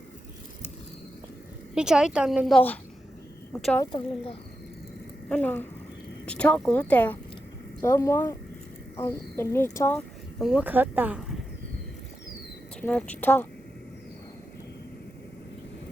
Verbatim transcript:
이 닦는다. 이 닦는다. 하나. cho của tèo rồi muốn ông đừng đi cho nó muốn khởi tà cho nó cho